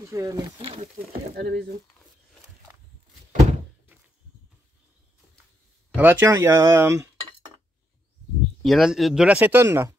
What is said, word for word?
Je mets ça, le truc à la maison. Ah bah tiens, il y a, il y a la, de l'acétone là.